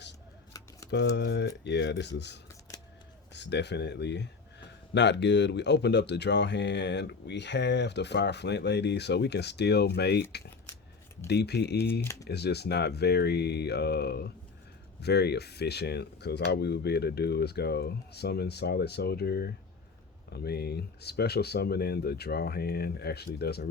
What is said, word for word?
box. But yeah, this is it's definitely not good. We opened up the draw hand. We have the Fire Flint Lady, so we can still make D P E. It's just not very uh very efficient, because all we would be able to do is go summon Solid Soldier. I mean, special summoning the draw hand actually doesn't